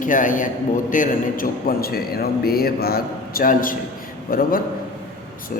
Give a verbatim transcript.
સંખ્યા અહીંયા બોતેર અને ચોપન છે, એનો બે ભાગ ચાલશે, બરાબર.